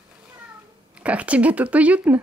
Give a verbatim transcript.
Как тебе тут уютно?